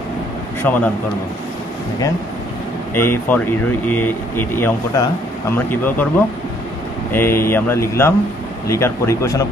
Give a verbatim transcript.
সমাধান করব। দেখেন এই ফর এই অঙ্কটা আমরা কিভাবে করব, এই আমরা লিখলাম, লিখার পর ইকুয়েশন